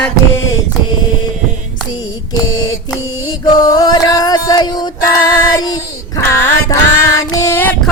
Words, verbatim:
લાગે છે સિકેથી ગોરસ ઉતારી ખાધાને